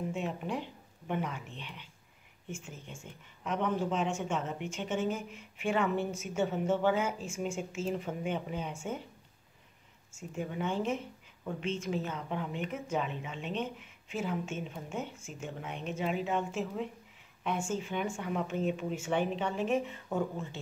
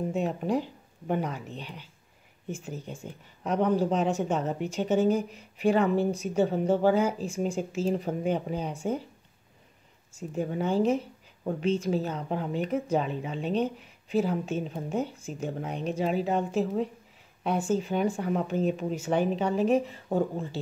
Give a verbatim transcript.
फंदे अपने बना लिए हैं इस तरीके से। अब हम दोबारा से धागा पीछे करेंगे, फिर हम इन सीधे फंदों पर हैं, इसमें से तीन फंदे अपने ऐसे सीधे बनाएंगे और बीच में यहाँ पर हम एक जाली डालेंगे, फिर हम तीन फंदे सीधे बनाएंगे जाली डालते हुए। ऐसे ही फ्रेंड्स हम अपनी ये पूरी सिलाई निकाल लेंगे और उल्टी